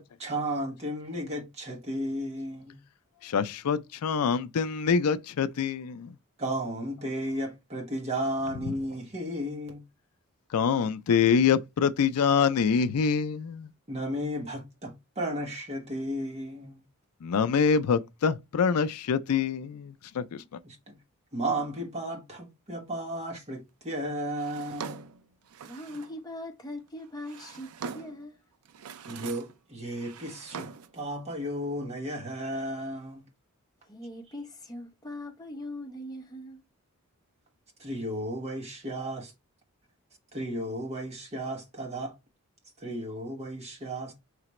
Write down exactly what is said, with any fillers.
Shantim nigacchati. Shashvat shantim nigacchati. Kaunteya pratijanihi. Kaunteya pratijanihi. Name bhakta pranashyati. Name bhakta pranashyati. Krishna Krishna. Mam hi parthavya pashritya. Mam hi parthavya pashritya. Yo ye pisyu papayo nayaha. Ye pisyu papayo nayaha. Striyo vaishyas. Striyo vaishyas tada. Striyo vaishyas